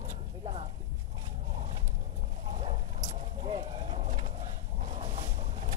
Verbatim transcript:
Wait lang ha. Okay.